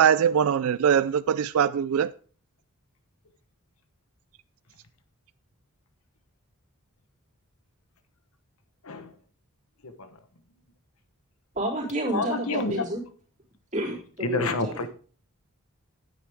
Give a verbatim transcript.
पाए चाहिँ बनाउने ल हेर्नु त कति स्वादको कुरा के भन्नु अब के हुन्छ के हुन्छ तिनीहरु सबै